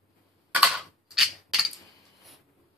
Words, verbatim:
(no speech)